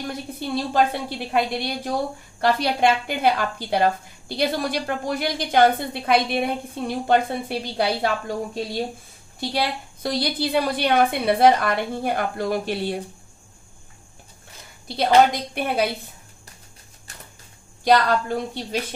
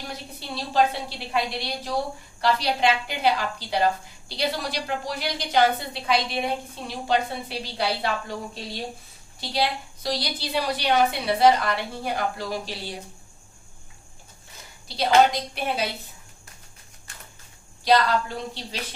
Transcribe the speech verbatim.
मुझे किसी new person की दिखाई दे रही है जो काफी अट्रैक्टेड है आपकी तरफ, ठीक है। सो मुझे प्रपोजल के चांसेस दिखाई दे रहे हैं किसी न्यू पर्सन से भी गाइज आप लोगों के लिए, ठीक है। सो ये चीजें मुझे यहाँ से नजर आ रही हैं आप लोगों के लिए, ठीक है। और देखते हैं गाइज क्या आप लोगों की विश